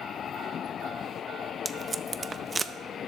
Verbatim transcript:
(no speech)